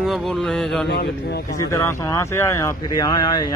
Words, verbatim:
बोल रहे हैं जाने के लिए। इसी तरह से वहाँ से आए यहाँ फिर यहाँ आए।